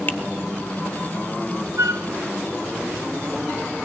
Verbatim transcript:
(no speech)